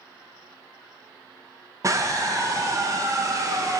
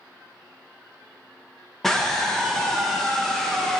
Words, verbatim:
(no speech)